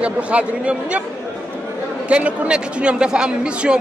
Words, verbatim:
Abdou Khadre ñoom ñëpp kenn ku nekk ci ñoom dafa am mission